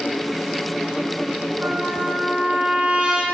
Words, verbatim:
(no speech)